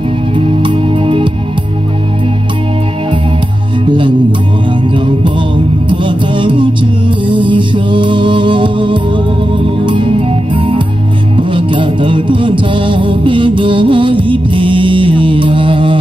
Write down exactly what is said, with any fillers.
冷我高峰我都接受，我感到多少被我一片。